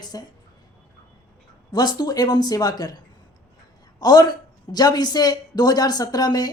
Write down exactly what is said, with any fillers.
से वस्तु एवं सेवा कर, और जब इसे दो हज़ार सत्रह में